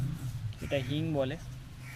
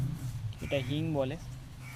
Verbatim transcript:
এটা হিং বলে।